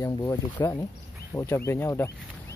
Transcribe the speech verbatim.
Yang buah juga nih, oh cabenya udah